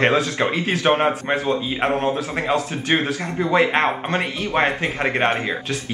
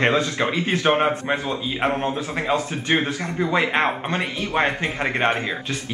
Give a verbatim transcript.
Okay, let's just go. Eat these donuts. Might as well eat. I don't know. There's nothing else to do. There's gotta be a way out. I'm gonna eat while I think how to get out of here. Just eat.